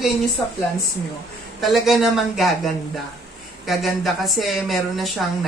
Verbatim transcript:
nyo sa plants nyo, talaga namang gaganda. Gaganda kasi meron na siyang